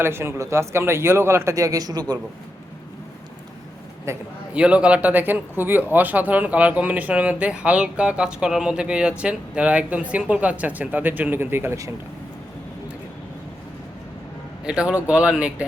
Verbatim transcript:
কালেকশনগুলো। তো আজকে আমরা ইয়েলো কালারটা দিয়ে আগে শুরু করব। দেখেন ইয়েলো কালারটা দেখেন, খুবই অসাধারণ কালার কম্বিনেশনের মধ্যে হালকা কাজ করার মধ্যে পেয়ে যাচ্ছেন। যারা একদম সিম্পল কাজ চাচ্ছেন তাদের জন্য কিন্তু এই কালেকশনটা। এটা হলো গলার নেকটা।